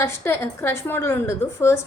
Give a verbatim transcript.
Crush crush model ఉండదు. First